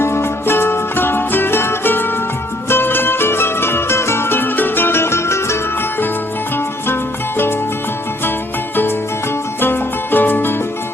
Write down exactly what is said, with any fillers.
(no speech)